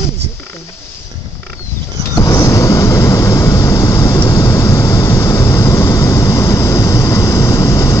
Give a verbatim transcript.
(no speech)